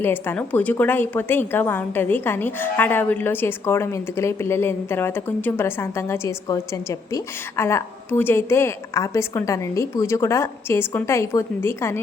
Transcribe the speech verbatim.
లేస్తాను. పూజ కూడా అయిపోతే ఇంకా బాగుంటుంది, కానీ హడావిడిలో చేసుకోవడం ఎందుకులే, పిల్లలు అయిన తర్వాత కొంచెం ప్రశాంతంగా చేసుకోవచ్చు అని చెప్పి అలా పూజ అయితే ఆపేసుకుంటానండి. పూజ కూడా చేసుకుంటే అయిపోతుంది, కానీ